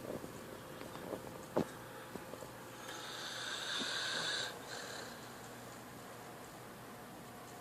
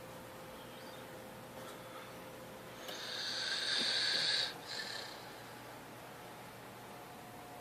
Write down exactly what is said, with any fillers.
(no speech)